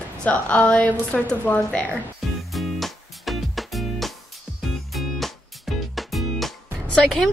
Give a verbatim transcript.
So I will start the vlog there. So I came